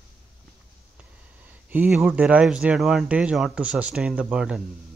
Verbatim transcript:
He who derives the advantage ought to sustain the burden.